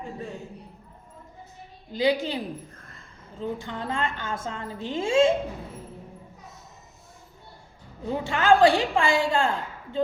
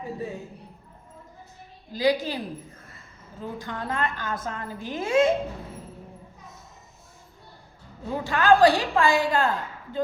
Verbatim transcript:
लेकिन रूठाना आसान भी, रूठा वही पाएगा जो